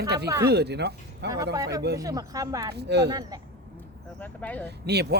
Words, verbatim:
มันก็สิคือสิเนาะเฮาก็ต้องไปเบิ่งซื้อมะขามหวานตอนนั้นแหละแล้วก็ไปเลยนี่พอ